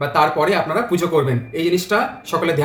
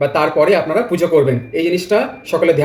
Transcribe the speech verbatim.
বা তারপরে আপনারা পুজো করবেন। এই জিনিসটা সকলে